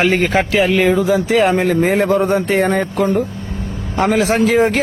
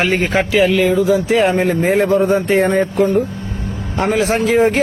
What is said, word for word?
ಅಲ್ಲಿಗೆ ಕಟ್ಟಿ ಅಲ್ಲಿ ಇಡುದಂತೆ, ಆಮೇಲೆ ಮೇಲೆ ಬರುದಂತೆ ಏನ ಎತ್ಕೊಂಡು, ಆಮೇಲೆ ಸಂಜೆ ಹೋಗಿ